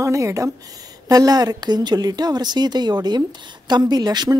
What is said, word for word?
ஆன இடம் நல்லா இருக்குன்னு சொல்லிட்டு அவர் சீதையோடையும் தம்பி லக்ஷ்மண